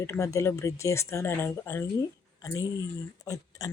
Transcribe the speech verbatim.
వీటి మధ్యలో బ్రిడ్జ్ వేస్తాను అని అని అని